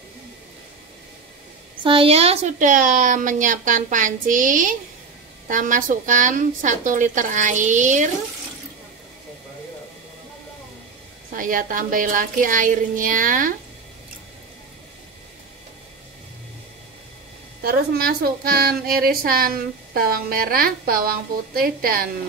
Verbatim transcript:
Saya sudah menyiapkan panci. Kita masukkan satu liter air. Saya tambah lagi airnya. Terus masukkan irisan bawang merah, bawang putih, dan